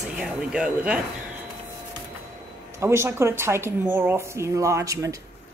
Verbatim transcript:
See how we go with that. I wish I could have taken more off the enlargement.